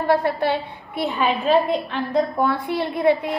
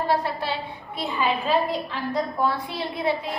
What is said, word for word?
कर सकता है कि हाइड्रा के अंदर कौन सी एल्गी रहती है,